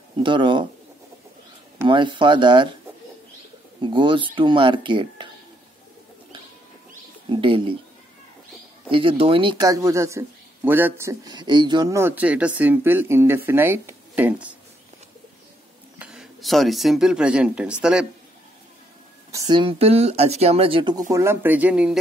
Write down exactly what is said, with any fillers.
ধরো my father goes to market daily, এই যে দৈনিক কাজ বোঝাচ্ছে বোঝাচ্ছে এই জন্য হচ্ছে এটা simple indefinite tense, sorry simple present tense. তাহলে সিম্পল আজকে আমরা যেটুকু করলাম প্রেজেন্ট